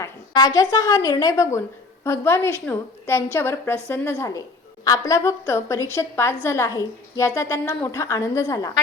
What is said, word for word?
राजाचा हा निर्णय बघून भगवान विष्णू त्यांच्यावर प्रसन्न झाले. आपला भक्त परीक्षेत पास झाला आहे याचा त्यांना मोठा आनंद झाला.